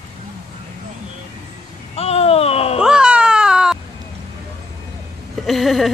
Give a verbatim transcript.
Oh!